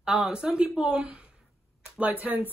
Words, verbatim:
Um, some people like tend